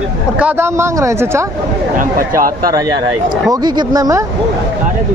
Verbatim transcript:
और क्या दाम मांग रहे हैं चाचा? दाम पचहत्तर हजार है। होगी कितने में?